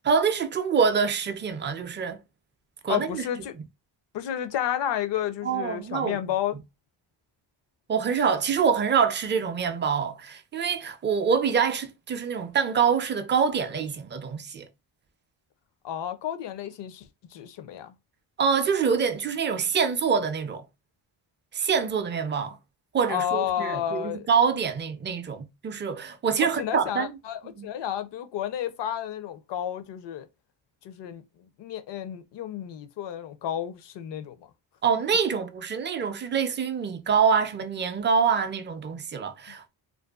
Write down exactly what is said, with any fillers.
哦，那是中国的食品吗？就是国呃，内不是，就的食品。不是是加拿大一个就是哦，小那我面包。我很少，其实我很少吃这种面包，因为我我比较爱吃就是那种蛋糕式的糕点类型的东西。哦，糕点类型是指什么呀？呃，就是有点就是那种现做的那种现做的面包，或者说是对，就是哦，糕点那那种，就是我其我实很少，只能想，但我只能想到，比如国内发的那种糕，就是就是面，嗯，用米做的那种糕，是那种吗？哦，那种不是，那种是类似于米糕啊、什么年糕啊那种东西了。